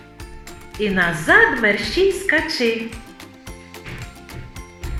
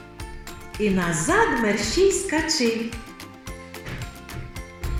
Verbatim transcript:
І назад мерщій скачи.